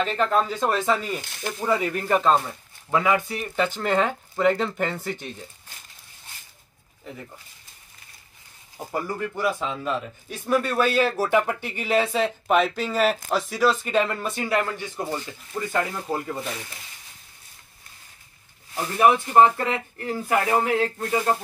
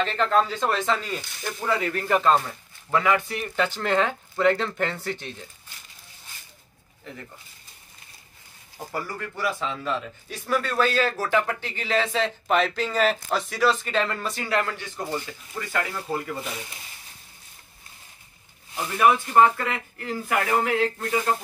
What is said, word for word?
आगे का काम जैसा वैसा नहीं है, ये पूरा रिबिंग का काम है, बनारसी टच में है, पूरा एकदम फैंसी चीज है। ये देखो, और पल्लू भी पूरा शानदार है। इसमें भी वही है, गोटा पट्टी की लेस है, पाइपिंग है और सिरोस की डायमंड, मशीन डायमंड जिसको बोलते हैं। पूरी साड़ी में खोल के बता देता हूँ। और ब्लाउज की बात करें, इन साड़ियों में एक मीटर का